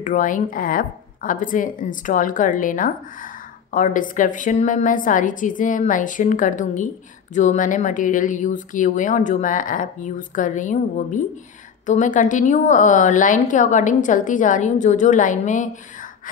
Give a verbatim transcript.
Drawing app, आप इसे install कर लेना और डिस्क्रिप्शन में मैं सारी चीज़ें मेंशन कर दूंगी जो मैंने मटेरियल यूज़ किए हुए हैं और जो मैं ऐप यूज़ कर रही हूँ वो भी। तो मैं कंटिन्यू लाइन के अकॉर्डिंग चलती जा रही हूँ। जो जो लाइन में